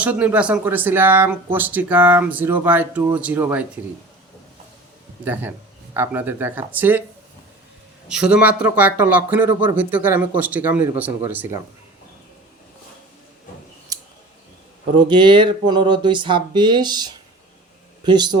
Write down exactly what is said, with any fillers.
ওষুধ নির্বাচন করেছিলাম Causticum zero by two zero by three. দেখেন আপনাদের দেখাচ্ছে, শুধুমাত্র কয়েকটা লক্ষণের উপর ভিত্তি করে আমি কোস্টিকাম নির্বাচন করেছিলাম। রোগের পনেরো দুই ছাব্বিশ, ফিস